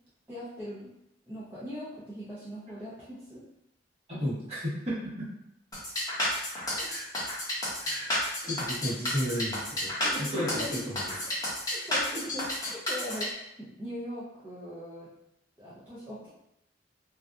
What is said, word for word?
出会ってるのか、ニューヨークって東の方で会ってます？多分ちょっと僕は自信がないんですけど、おそらく会ってると思います。ニューヨーク、あの年大き